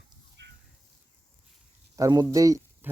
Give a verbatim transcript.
তার মধ্যেই